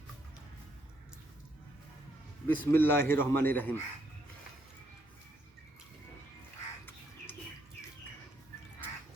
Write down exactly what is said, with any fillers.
বিসমিল্লাহির রহমানির রহিম।